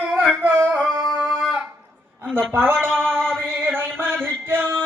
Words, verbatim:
அந்த பவள வீடை மதிக்க